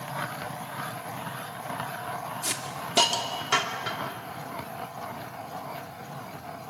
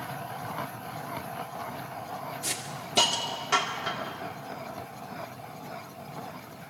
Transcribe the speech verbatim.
(no speech)